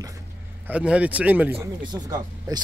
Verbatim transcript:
عندنا هذه تسعين مليون.